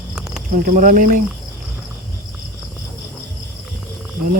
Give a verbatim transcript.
Ang marami, Ming. Ano?